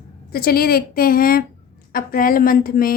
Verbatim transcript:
तो चलिए देखते हैं अप्रैल मंथ में